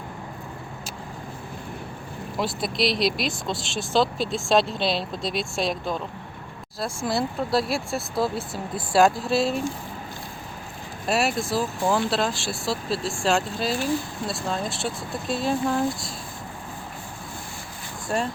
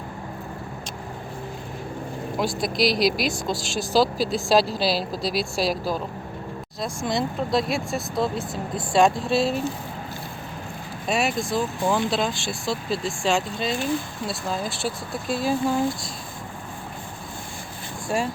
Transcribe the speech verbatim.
Ось такий гібіскус шістсот п'ятдесят гривень. Подивіться, як дорого. Жасмин продається сто вісімдесят гривень. Екзохондра шістсот п'ятдесят гривень. Не знаю, що це таке є навіть. Це